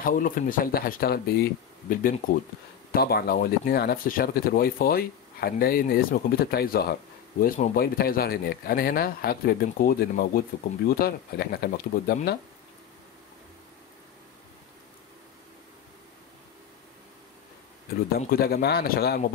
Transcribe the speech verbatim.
هقول له في المثال ده هشتغل بايه؟ بالبين كود. طبعا لو الاثنين على نفس شبكه الواي فاي هنلاقي ان اسم الكمبيوتر بتاعي ظهر واسم الموبايل بتاعي ظهر هناك. انا هنا هكتب البين كود اللي موجود في الكمبيوتر اللي احنا كان مكتوب قدامنا. اللي قدامكم ده يا جماعه انا شغال على الموبايل